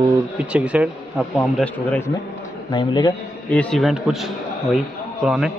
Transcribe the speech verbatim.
और पीछे की साइड आपको आर्मरेस्ट वगैरह इसमें नहीं मिलेगा। एसी वेंट कुछ वही पुराने